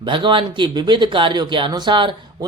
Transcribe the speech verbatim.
भगवान के विविध कार्यों के अनुसार